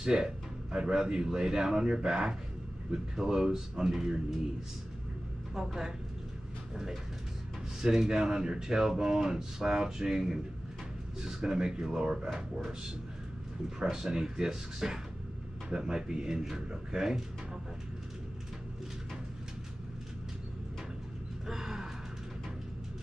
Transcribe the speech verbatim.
Sit. I'd rather you lay down on your back with pillows under your knees. Okay, that makes sense. Sitting down on your tailbone and slouching, and it's just going to make your lower back worse and compress any discs that might be injured, okay? Okay.